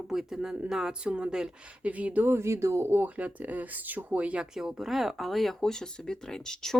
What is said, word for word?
робити на, на цю модель відео, відеоогляд, з чого і як я обираю, але я хочу собі тренч.